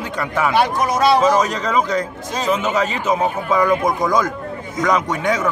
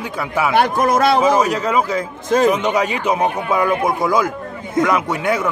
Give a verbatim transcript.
y cantando. Al colorado. Pero oye, ¿qué es lo que? Sí. Son dos gallitos, vamos a compararlo por color, blanco y negro.